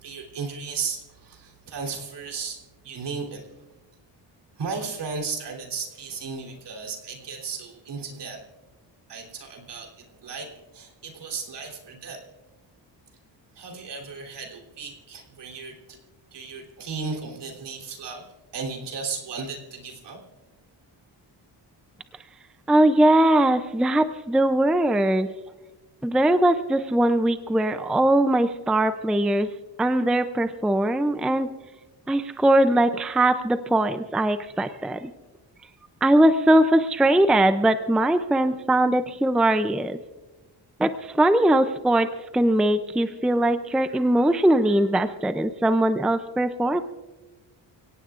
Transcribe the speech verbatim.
player injuries, transfers, you name it. My friends started teasing me because I get so into that. I talk about it like it was life or death. Have you ever had a week where your, where your team completely flopped and you just wanted to give up? Oh, yes, that's the worst. There was this one week where all my star players underperformed and I scored like half the points I expected. I was so frustrated, but my friends found it hilarious. It's funny how sports can make you feel like you're emotionally invested in someone else's performance.